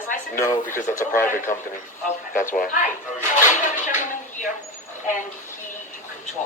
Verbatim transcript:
No, because that's a okay. private company. Okay. That's why. Hi. So we have a gentleman here, and he, you can talk.